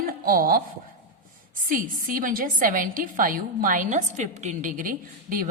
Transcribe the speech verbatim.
of C C म्हणजे seventy five minus fifteen degree